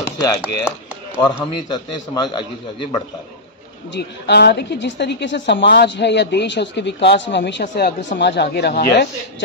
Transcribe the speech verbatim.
सबसे आगे है और हम ये चाहते हैं समाज आगे से आगे बढ़ता है। जी देखिए, जिस तरीके से समाज है या देश है उसके विकास में हमेशा से अगर समाज आगे रहा yes. है।